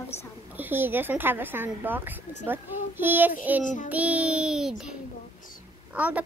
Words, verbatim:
He doesn't have a sound box, but he is indeed. All the